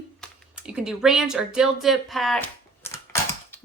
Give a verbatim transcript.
You can do ranch or dill dip pack.